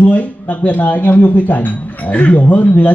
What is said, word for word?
Đặc biệt là anh em yêu cây cảnh hiểu hơn về